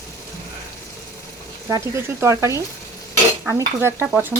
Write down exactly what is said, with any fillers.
গাঠি কচুর তরকারি আমি খুব একটা পছন্দ